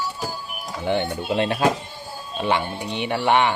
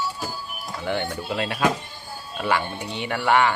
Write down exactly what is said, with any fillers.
มาเลยมาดูกันเลยนะครับด้านหลังมันอย่างนี้ด้านล่าง